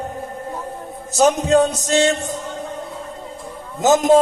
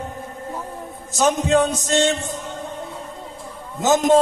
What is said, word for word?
championship number